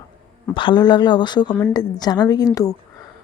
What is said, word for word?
ভালো লাগলে অবশ্যই কমেন্টে জানাবে কিন্তু।